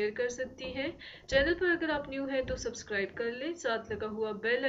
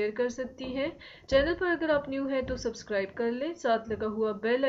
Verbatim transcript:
Share कर सकती हैं। चैनल पर अगर आप न्यू है तो सब्सक्राइब कर लें, साथ लगा हुआ बेल